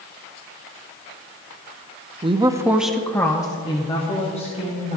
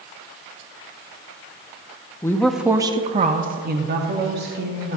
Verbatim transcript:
We were forced to cross in buffalo skin